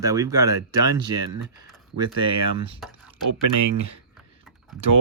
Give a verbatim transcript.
that we've got a dungeon with a um, opening door.